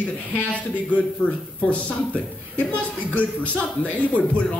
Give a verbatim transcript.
It has to be good for, for something. It must be good for something. They wouldn't put it on